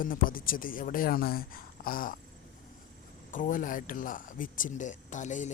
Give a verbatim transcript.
ഒന്ന് പതിച്ചത് എവിടെയാണ്? ആ ക്രൂവലായിട്ടുള്ള വിച്ചിൻ്റെ തലയിൽ